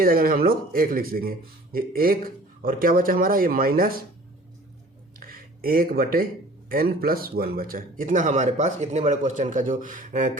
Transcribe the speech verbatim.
जगह में हम लोग एक लिख देंगे, ये एक और क्या बचा हमारा, ये माइनस एक बटे एन प्लस वन बचा। इतना हमारे पास इतने बड़े क्वेश्चन का जो